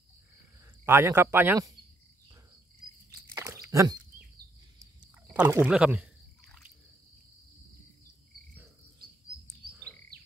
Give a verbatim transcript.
ปลายังครับปลายังนั่นปลาหลงอุ่มเลยครับนี่